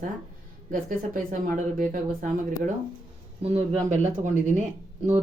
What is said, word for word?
ಗಸಗಸೆ ಪಾಯಸ ಮಾಡಲು ಬೇಕಾಗುವ ಸಾಮಗ್ರಿಗಳು ಮುನ್ನೂರು ಗ್ರಾಂ ಬೆಲ್ಲ ತೊಗೊಂಡಿದ್ದೀನಿ, ನೂರು